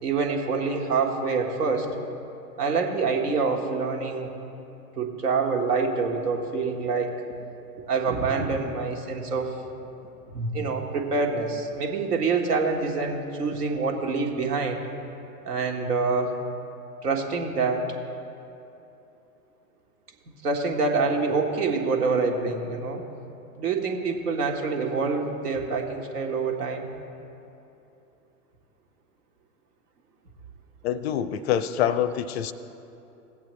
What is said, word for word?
even if only halfway at first. I like the idea of learning to travel lighter without feeling like I've abandoned my sense of, you know, preparedness. Maybe the real challenge isn't choosing what to leave behind and uh, trusting that trusting that I'll be okay with whatever I bring, you know. Do you think people naturally evolve their packing style over time? I do because travel teaches